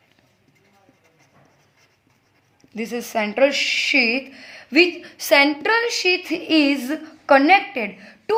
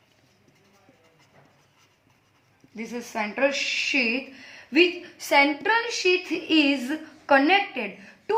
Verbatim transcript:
This is central sheath, which central sheath is connected to